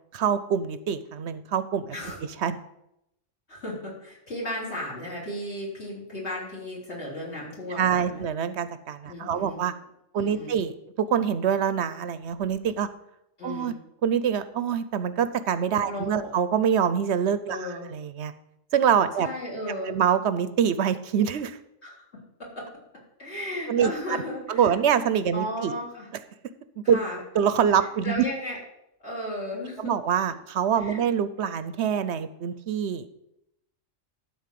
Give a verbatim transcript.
เข้ากลุ่มนิติครั้งหนึ่ง เข้ากลุ่มแอปพลิเคชัน พี่บ้าน สาม ใช่ไหม? พี่ พี่ พี่บ้านที่เสนอเรื่องน้ำท่วใชม ่ ใช่ไหเม? สนอเรื่องการจัดการนอื้ม เขาบอกว่า "คุๆ อืณนิติ ม ทุกคนเห็นด้วยแล้วนะ" อะไรอย่างเงี้ย คุณนิติก็ "โอ๊ย" อืม คุณนิติก็ "โอ๊ย" แต่มันก็จัดการไม่ได้ในเมื่อเขเออ าก็ไม่ยอมที่จะเลิกรา อะเออ ไรอย่างเงี้ย ซึ่งเราอะแอใช่ บ เออ แอบไปเมาท์กับนิติมาอีกที หนึ่ง สนิทกัน ปรากฏว่าเนี่ยสนิทกับอ๋อ นิติ ค่ะ คเป็่นะ ตัวละครลับอยู่ ที่นี่ แล้วยังไง? เออ นิติก็บอกว่า เขาอะไม่ได้รุกรานแค่ในพื้นที่